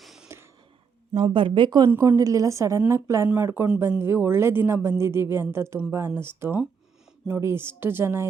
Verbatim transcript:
ನಾವು ಬರಬೇಕು ಅಂದ್ಕೊಂಡಿರಲಿಲ್ಲ, ಸಡನ್ನಾಗಿ ಪ್ಲ್ಯಾನ್ ಮಾಡ್ಕೊಂಡು ಬಂದ್ವಿ. ಒಳ್ಳೆ ದಿನ ಬಂದಿದ್ದೀವಿ ಅಂತ ತುಂಬ ಅನ್ನಿಸ್ತು. ನೋಡಿ ಎಷ್ಟು ಜನ